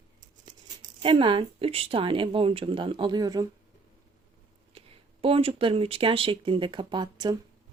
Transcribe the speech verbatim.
Hemen üç tane boncuğumdan alıyorum. Boncuklarımı üçgen şeklinde kapattım.